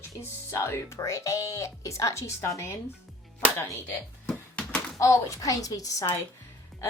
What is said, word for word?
is so pretty. It's actually stunning, but I don't need it. Oh, which pains me to say. Uh,